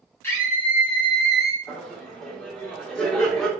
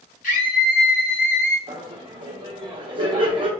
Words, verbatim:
(no speech)